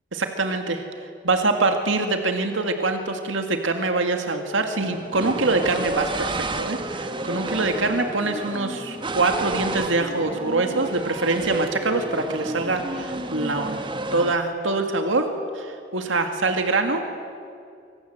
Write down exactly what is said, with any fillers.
Exactamente. Vas a partir dependiendo de cuántos kilos de carne vayas a usar. Si con un kilo de carne vas perfecto, ¿eh? Con un kilo de carne pones unos cuatro dientes de ajos gruesos, de preferencia machácalos para que le salga la, toda, todo el sabor. Usa sal de grano